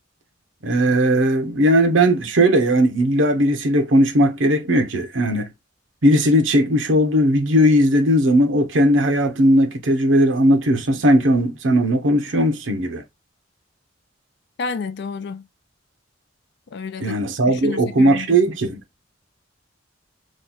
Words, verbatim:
Ee, Yani ben şöyle, yani illa birisiyle konuşmak gerekmiyor ki. Yani birisinin çekmiş olduğu videoyu izlediğin zaman o kendi hayatındaki tecrübeleri anlatıyorsa sanki on, sen onunla konuşuyormuşsun gibi. Yani doğru. Öyle de Yani sadece düşünürsek öyle. okumak değil ki.